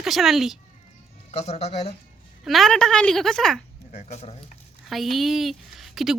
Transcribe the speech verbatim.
कशाला आणली? कचरा टाकायला. नारळ टाकायला आणली का कचरा? काय कचरा आहे? हाई किती